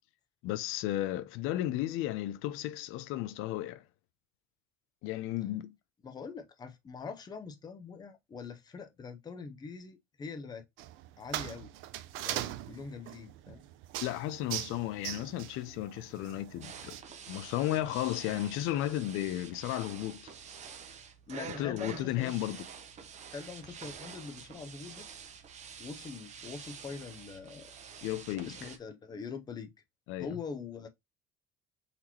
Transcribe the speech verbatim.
بس آه، في الدوري الانجليزي يعني التوب ستة اصلا مستواه وقع يعني. ما هقول لك، عارف، ما اعرفش بقى مستواهم وقع ولا الفرق بتاعت الدوري الانجليزي هي اللي بقت عاليه قوي، بقوا كلهم جامدين، فاهم؟ لا، حاسس ان مستواهم وقع. يعني مثلا تشيلسي ومانشستر يونايتد مستواهم وقع خالص. يعني مانشستر يونايتد بي- بيصارع على الهبوط، لا وت- تخيل بقى مانشستر، وتوتنهام برضو. تخيل بقى مانشستر يونايتد اللي بيصارع على الهبوط ده وصل وصل فاينل، آه، يوروبا ليج. اسمه ايه ده، اليوروبا ليج. ايوه. هو